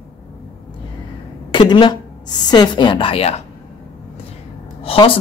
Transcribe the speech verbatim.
kadibna save ayaan dhahayaa hoos